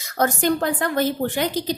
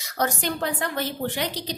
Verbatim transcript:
और सिंपल सा वही पूछा है कि